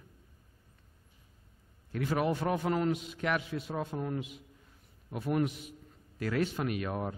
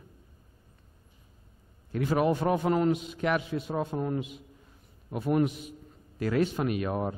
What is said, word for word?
Hierdie verhaal vra van ons, Kersfees vra van ons, of ons die res van die jaar